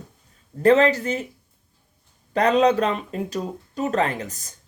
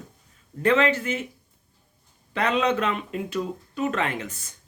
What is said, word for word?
Divide the parallelogram into two triangles.